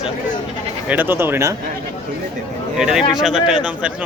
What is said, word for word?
এটা তো তোরই না, এটারই বিশ হাজার টাকা দাম চাচ্ছেন।